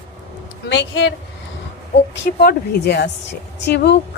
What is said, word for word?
মেঘের অক্ষিপট ভিজে আসছে, চিবুক